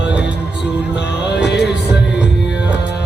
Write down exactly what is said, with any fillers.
నా యేసయ్యా